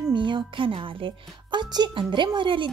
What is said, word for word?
mio canale. Oggi andremo a realizzare